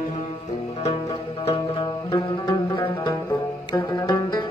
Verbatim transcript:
(no speech)